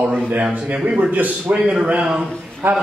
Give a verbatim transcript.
room down. So again, we were just swinging around, having